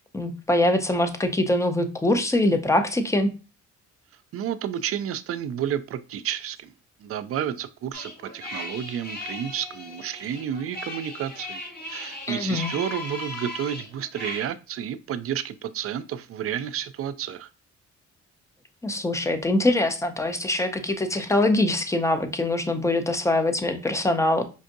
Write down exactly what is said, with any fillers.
М, Появятся, может, какие-то новые курсы или практики? Но вот обучение станет более практическим. Добавятся курсы по технологиям, клиническому мышлению и коммуникации. Мгм. Медсестер будут готовить к быстрой реакции и поддержке пациентов в реальных ситуациях. Слушай, это интересно. То есть еще и какие-то технологические навыки нужно будет осваивать медперсоналу.